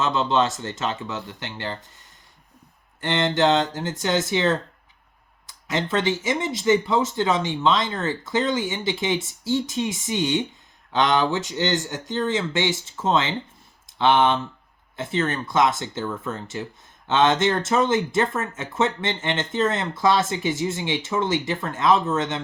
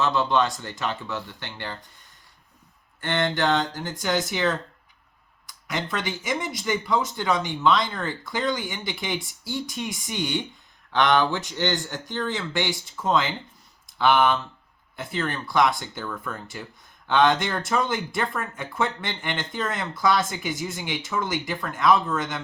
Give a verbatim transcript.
blah, blah, blah. So they talk about the thing there. And, uh, and it says here, and for the image they posted on the miner, it clearly indicates E T C, uh, which is Ethereum-based coin. Um, Ethereum Classic they're referring to. Uh, they are totally different equipment, and Ethereum Classic is using a totally different algorithm